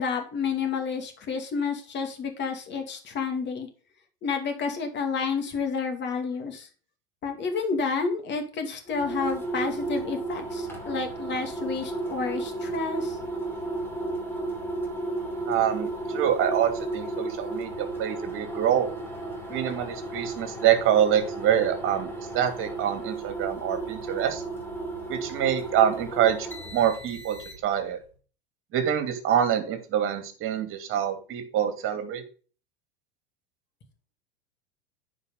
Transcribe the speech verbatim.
adopt minimalist Christmas just because it's trendy, not because it aligns with their values. But even then, it could still have positive effects like less waste or stress. Um, true, I also think social media plays a big role. Minimalist Christmas decor looks very um, aesthetic on Instagram or Pinterest, which may um, encourage more people to try it. Do you think this online influence changes how people celebrate?